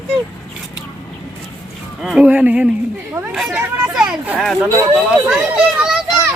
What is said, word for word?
ও হ্যাঁ হ্যাঁ হ্যাঁ ধন্যবাদ।